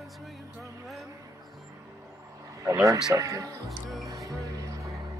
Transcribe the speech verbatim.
I learned something.